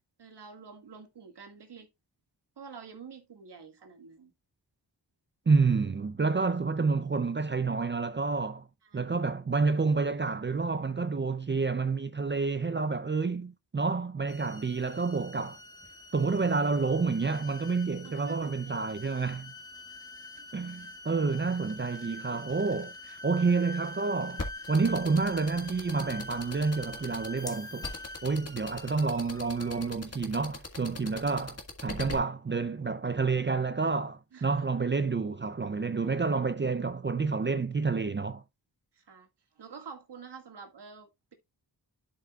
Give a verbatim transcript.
เออเรารวมรวมกลุ่มกันเล็กๆเพราะว่าเรายังไม่มีกลุ่มใหญ่ขนาดนั้นอืมแล้วก็รู้สึกว่าจำนวนคนมันก็ใช้น้อยเนาะแล้วก็แล้วก็แบบบรรยากาศบรรยากาศโดยรอบมันก็ดูโอเคอะมันมีทะเลให้เราแบบเอ้ยเนาะบรรยากาศดีแล้วก็บวกกับสมมุติเวลาเราล้มอย่างเงี้ยมันก็ไม่เจ็บใช่ไหมเพราะมันเป็นทรายใช่ไหม เออน่าสนใจดีครับโอ้โอเคเลยครับก็วันนี้ขอบคุณมากเลยนะที่มาแบ่งปันเรื่องเกี่ยวกับกีฬาวอลเลย์บอลสุดโอ้ยเดี๋ยวอาจจะต้องลองลองรวมรวมทีมเนาะรวมทีมแล้วก็หาจังหวะเดินแบบไปทะเลกันแล้วก็เนาะลองไปเล่นดูครับลองไปเล่นดูไม่ก็ลองไปเจมกับคนที่เขาเล่นที่ทะเลเนาะค่ะหนูก็ขอบคุณนะคะสำหรับเออ